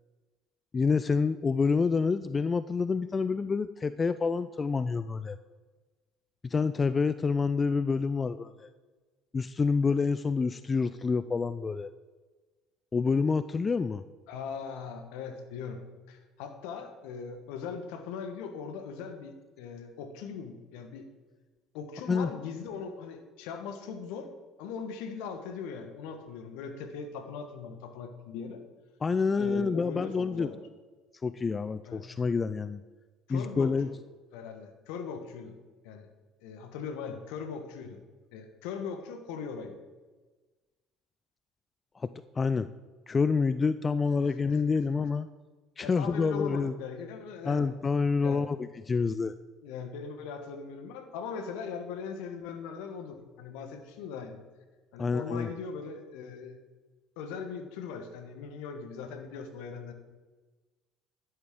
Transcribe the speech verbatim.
Yine senin o bölüme döneriz. Benim hatırladığım bir tane bölüm böyle tepeye falan tırmanıyor böyle. Bir tane tepeye tırmandığı bir bölüm var böyle. Üstünün böyle en sonunda üstü yırtılıyor falan böyle. O bölümü hatırlıyor musun? Aa, evet biliyorum. Hatta e, özel bir tapınağa gidiyor. Orada özel bir e, okçu gibi mi? Yani bir okçu var Aynen. gizli, onu hani şey yapması çok zor ama onu bir şekilde alt ediyor yani. Onu hatırlıyorum. Böyle bir tepeye tapınağa tırmanıyor. Tapınak gibi bir yere. Aynen aynen. E, aynen. o Ben, bölüm de ben de çok onu diyorum. güzeldir. Çok iyi ya. Ben çok Evet. hoşuma giden yani. Kör İlk bir böyle okçu herhalde. Kör bir okçuydu. Yani e, hatırlıyorum aynen. Kör bir okçuydu. E, kör bir okçu koruyor orayı. hat, aynen. Kör müydü? Tam olarak emin değilim ama Ya kör tam de emin olamadık olabilir. belki ama yani, Aynen, tam emin yani olamadık ikimiz de. yani benim öyle hatırladığım bölüm var. Ama mesela yani böyle en sevdiğim bölümlerden odur. Hani bahsetmiştim de aynı. Hani Aynen ormana aynen. gidiyor böyle, e, özel bir tür var işte, hani minyon gibi, zaten biliyorsun o evrenden